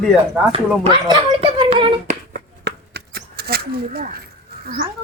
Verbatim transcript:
காசு உள்ள